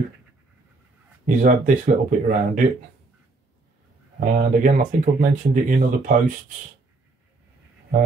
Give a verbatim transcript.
is add this little bit around it. And again, I think I've mentioned it in other posts.